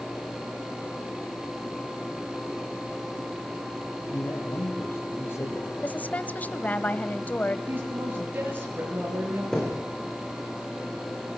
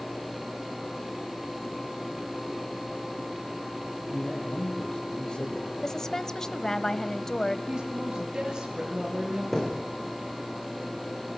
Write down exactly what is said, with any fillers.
The suspense which the rabbi had endured